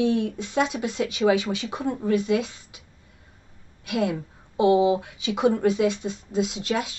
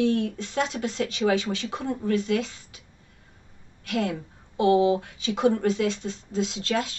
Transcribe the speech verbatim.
She set up a situation where she couldn't resist him, or she couldn't resist the, the suggestion